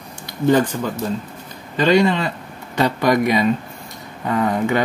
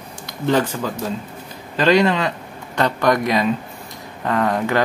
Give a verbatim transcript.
vlogs about doon. Pero yun na nga, tapag yan. Uh, grabe